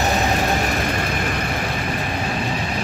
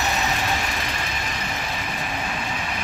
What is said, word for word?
(no speech)